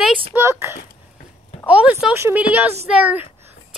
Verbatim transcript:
Facebook, all his social medias, they're